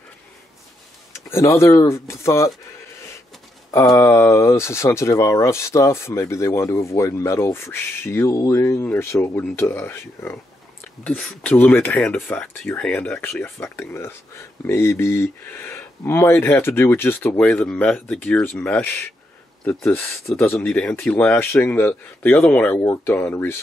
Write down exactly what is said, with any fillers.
Another thought, uh, this is sensitive R F stuff. Maybe they want to avoid metal for shielding, or so it wouldn't, uh, you know, to eliminate the hand effect, your hand actually affecting this. Maybe might have to do with just the way the me the gears mesh. That this that doesn't need anti-lashing. That the other one I worked on recently.